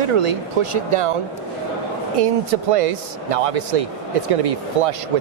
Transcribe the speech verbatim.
Literally push it down into place. Now, obviously, it's going to be flush with